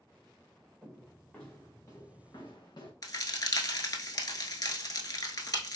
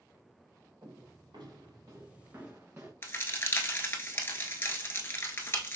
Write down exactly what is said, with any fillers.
(no speech)